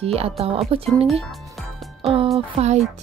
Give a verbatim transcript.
atau apa jenenge uh, five